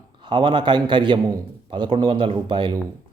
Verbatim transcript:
హవన కైంకర్యము పదకొండు వందల రూపాయలు.